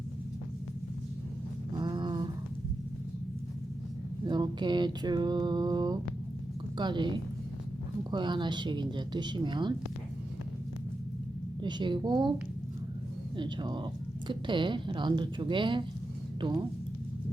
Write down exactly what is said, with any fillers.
아, 이렇게 쭉 끝까지 한 코에 하나씩 이제 뜨시면 뜨시고 저 끝에 라운드 쪽에 또